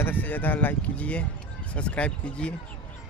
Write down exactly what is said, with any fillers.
ज़्यादा से ज़्यादा लाइक कीजिए, सब्सक्राइब कीजिए।